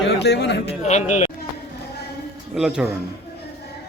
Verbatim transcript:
ఇలా చూడండి.